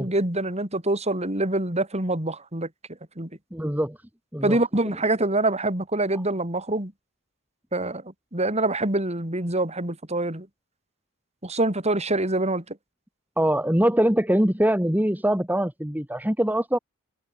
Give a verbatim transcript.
جدًا إن أنت توصل للlevel ده في المطبخ عندك في البيت. بالضبط، فدي بالضبط. برضه من الحاجات اللي أنا باحب آكلها جدًا لمّا أخرج، آآ لإن أنا باحب البيتزا وباحب الفطاير، وخصوصًا الفطاير الشرقي زي ما أنا قُلت لك. آه، النقطة اللي أنت اتكلمت فيها إن دي صعب تتعمل في البيت، عشان كده أصلًا